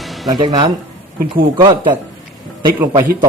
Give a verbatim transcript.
หลังจากนั้นคุณครูก็จะติ๊กลงไปที่โต๊ะ